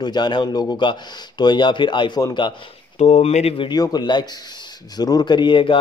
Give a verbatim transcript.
रुझान है उन लोगों का, तो या फिर आईफोन का। तो मेरी वीडियो को लाइक ज़रूर करिएगा।